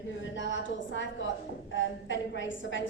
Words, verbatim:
And now our door, so I've got um, Ben and Grace, so Ben's